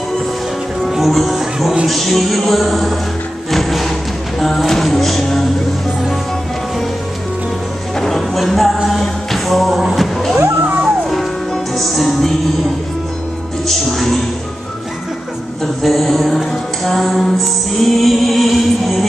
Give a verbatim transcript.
我用习惯的爱上，when I forget destiny between the vacancy.